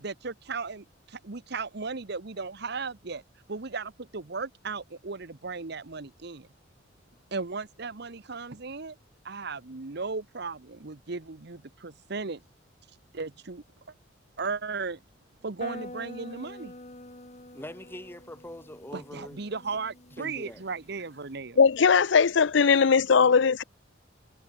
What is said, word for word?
that you're counting, we count money that we don't have yet, but we got to put the work out in order to bring that money in. And once that money comes in, I have no problem with giving you the percentage that you earned for going to bring in the money. Let me get your proposal over. But that be the hard bridge right there, Vernell. Well, can I say something in the midst of all of this?